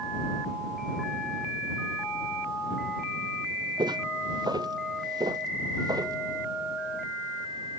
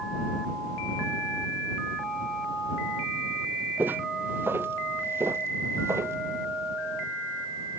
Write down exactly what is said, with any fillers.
(no speech)